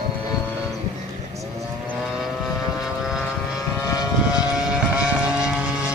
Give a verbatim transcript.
(no speech)